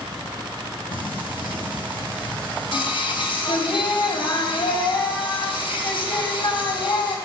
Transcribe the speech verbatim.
So here I am, this is my end.